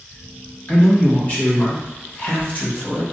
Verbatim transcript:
I know you want to remark, "Half-truthfully."